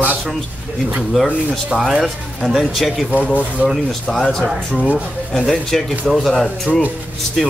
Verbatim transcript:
classrooms into learning styles, and then check if all those learning styles are true, and then check if those that are true still